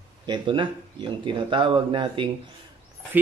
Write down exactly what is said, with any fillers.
Ito na, yung tinatawag nating